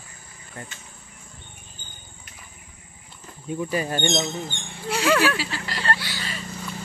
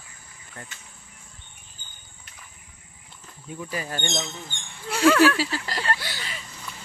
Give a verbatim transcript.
काय ही कुठे आहे? अरे लावडी